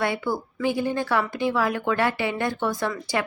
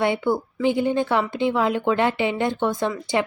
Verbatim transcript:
వైపు మిగిలిన కంపెనీ వాళ్ళు కూడా టెండర్ కోసం చెప్